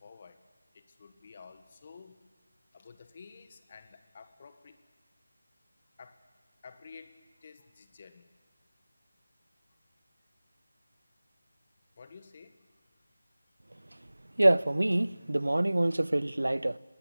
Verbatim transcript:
forward. It would be also about the face and appropriate appropriate the journey. What do you say? Yeah, for me, the morning also felt lighter.